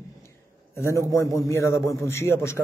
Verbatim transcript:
Dhe nuk bojnë punë të mira, dhe bojnë punë të këqija, por